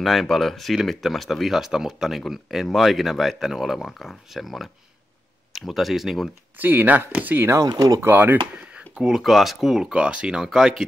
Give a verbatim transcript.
näin paljon silmittömästä vihasta, mutta niin kuin en mä ikinä väittänyt olevankaan semmonen. Mutta siis niin kuin siinä, siinä on, kuulkaa nyt, kuulkaas, kuulkaas, siinä on kaikki